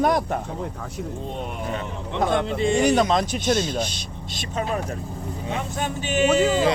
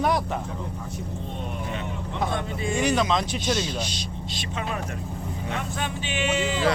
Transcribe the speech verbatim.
나왔다. 저번에 다 실은. 우와. 감사합니다. 일 인당 만 칠천 원입니다. 십팔만 원짜리. 감사합니다.